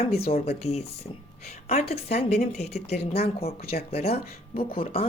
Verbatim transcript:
bir zorba değilsin. Artık sen benim tehditlerimden korkacaklara bu Kur'an